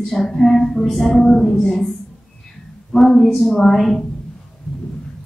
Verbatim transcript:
Japan for several reasons. One reason why